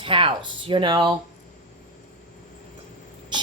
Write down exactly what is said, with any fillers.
house, you know.